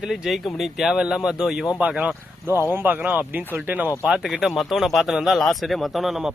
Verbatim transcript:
ஜெயிக்க முடியும். தேவையில்லாம தோ இவன் பாக்குறான் தோ அவன் பாக்குறான் அப்படின்னு சொல்லிட்டு நம்ம பாத்துக்கிட்டு மத்தவனை பாத்துன்னு இருந்தா லாஸ்ட் டே மத்தவனை நம்ம